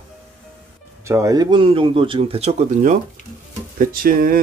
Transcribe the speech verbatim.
자, 일 분 정도 지금 데쳤거든요. 데친